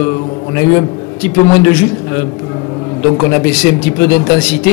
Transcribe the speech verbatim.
On a eu un petit peu moins de jus, donc on a baissé un petit peu d'intensité.